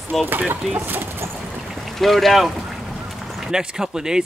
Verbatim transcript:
low fifties. Blowed out. Next couple of days